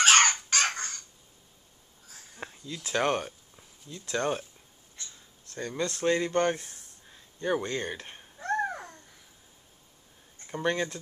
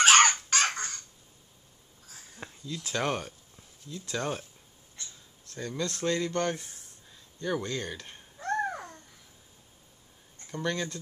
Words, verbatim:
You tell it. You tell it. Say, Miss Ladybug, you're weird. Come bring it to